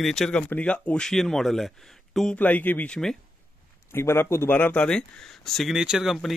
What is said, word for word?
Nature company का ocean model है, to ply के बीच में। एक बार आपको दोबारा बता दें, सिग्नेचर कंपनी